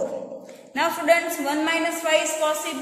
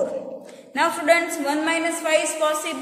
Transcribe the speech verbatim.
Now students, one minus five is possible.